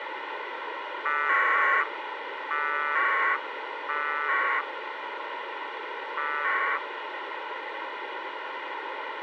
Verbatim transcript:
(no speech)